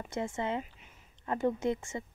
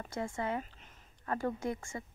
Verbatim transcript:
जैसा है, आप लोग देख सकते